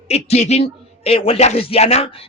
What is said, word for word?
ittiitiin waldaa kiristiyaanaa